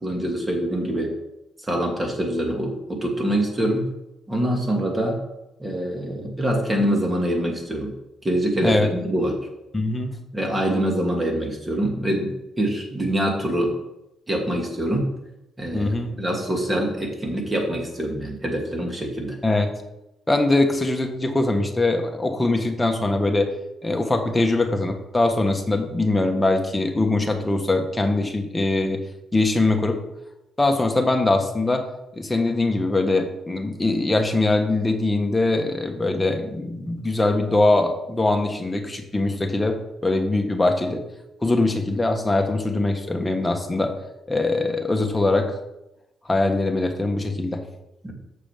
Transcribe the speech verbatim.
Az önce de söylediğim gibi sağlam taşlar üzerine oturtturmak istiyorum. Ondan sonra da e, biraz kendime zaman ayırmak istiyorum. Gelecek hedeflerim Evet. bu var. Hı hı. Ve aileme zaman ayırmak istiyorum. Ve bir dünya turu yapmak istiyorum. E, Hı hı. Biraz sosyal etkinlik yapmak istiyorum yani. Hedeflerim bu şekilde. Evet. Ben de kısaca özetleyecek olsam işte okulumu bitirdikten sonra böyle e, ufak bir tecrübe kazanıp daha sonrasında bilmiyorum belki uygun şartlar olursa kendi işi, e, girişimimi kurup daha sonrasında ben de aslında e, senin dediğin gibi böyle e, yaşım ilerlediğinde e, böyle güzel bir doğa doğanın içinde küçük bir müstakile böyle büyük bir bahçede huzurlu bir şekilde aslında hayatımı sürdürmek istiyorum. Benim de aslında e, özet olarak hayallerim, hedeflerim bu şekilde.